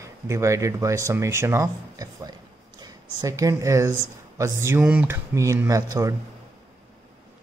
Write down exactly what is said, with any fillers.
divided by summation of Fy. Second is assumed mean method.